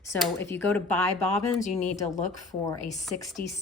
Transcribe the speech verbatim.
So if you go to buy bobbins, you need to look for a sixty